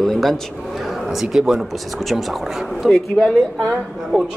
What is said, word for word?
de enganche. Así que bueno, pues escuchemos a Jorge. Equivale a